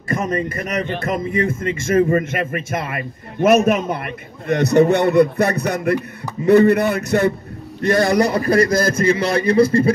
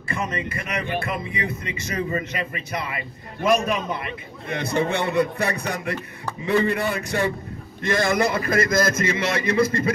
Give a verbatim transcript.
Conning can overcome yep. youth and exuberance every time. Well done, Mike. Yeah, so well done. Thanks, Andy. Moving on. So, yeah, a lot of credit there to you, Mike. You must be pretty